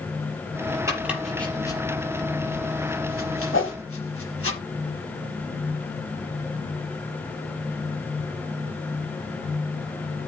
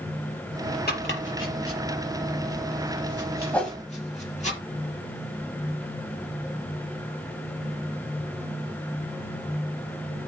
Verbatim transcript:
(no speech)